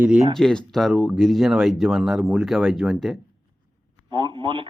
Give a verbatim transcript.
మీరు ఏం చేస్తారు? గిరిజన వైద్యం అన్నారు, మూలికా వైద్యం అంటే మూలిక